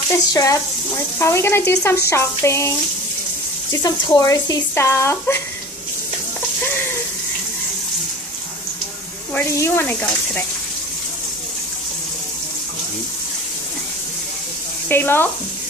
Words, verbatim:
the strip. We're probably gonna do some shopping, do some touristy stuff. Where do you want to go today? Stay low?